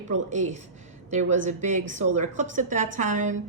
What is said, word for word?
April eighth. There was a big solar eclipse at that time.